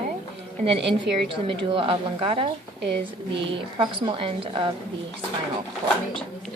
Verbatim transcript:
And then inferior to the medulla oblongata is the proximal end of the spinal cord.